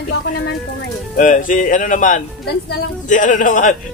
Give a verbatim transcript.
Ako naman po ngayon. Eh, si ano naman? Dance na lang po. Si ano naman?